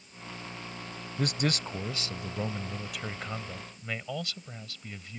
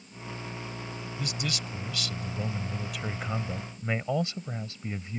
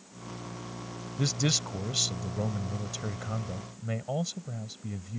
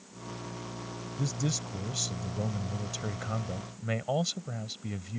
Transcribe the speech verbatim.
This discourse of the Roman military conduct may also perhaps be viewed